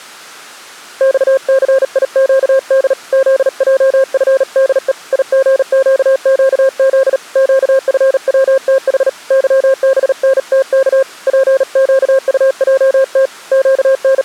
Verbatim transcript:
(no speech)